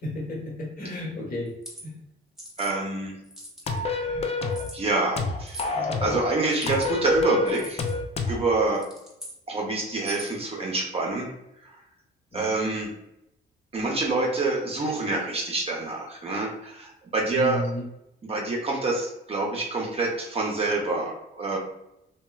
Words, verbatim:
Okay. Ähm, ja, also eigentlich 'n ganz guter Überblick über Hobbys, die helfen zu entspannen. Ähm, manche Leute suchen ja richtig danach, ne? Bei dir Mhm. bei dir kommt das, glaube ich, komplett von selber. Äh